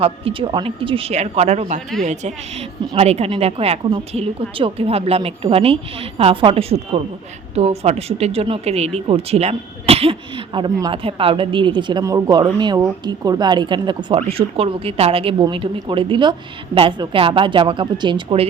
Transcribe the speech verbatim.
সব কিছু অনেক কিছু শেয়ার করারও বাকি রয়েছে। আর এখানে দেখো এখনও খেলু করছে, ওকে ভাবলাম একটুখানি ফটোশ্যুট করব, তো ফটোশ্যুটের জন্য ওকে রেডি করছিলাম আর মাথায় পাউডার দিয়ে রেখেছিলাম, ওর গরমে ও কী করবে। আর এখানে দেখো ফটোশ্যুট করবো কি তার আগে বমি টমি করে দিল, ব্যাস ওকে আবার জামা কাপড় চেঞ্জ করে